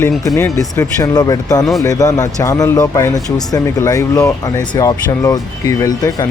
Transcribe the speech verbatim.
లింక్ని డిస్క్రిప్షన్లో పెడతాను, లేదా నా ఛానల్లో పైన చూస్తే మీకు లైవ్లో అనేసి ఆప్షన్లోకి వెళ్తే